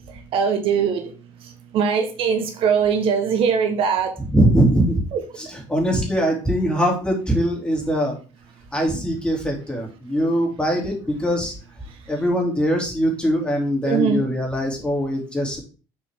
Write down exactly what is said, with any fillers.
Oh, dude, my skin's crawling just hearing that. Honestly, I think half the thrill is the I C K factor. You buy it because everyone dares you to, and then you Mhm. realize, oh, it just